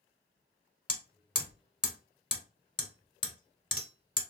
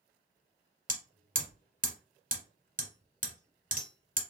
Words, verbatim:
(no speech)